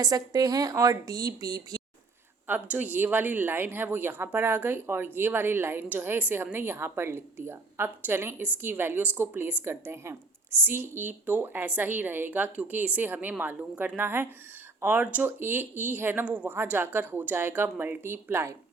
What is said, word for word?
कह सकते हैं और डी बी भी। अब जो ये वाली लाइन है वो यहाँ पर आ गई और ये वाली लाइन जो है इसे हमने यहाँ पर लिख दिया। अब चलें इसकी वैल्यूज़ को प्लेस करते हैं। सी ई तो ऐसा ही रहेगा क्योंकि इसे हमें मालूम करना है और जो ए ई है ना वो वहाँ जाकर हो जाएगा मल्टीप्लाई।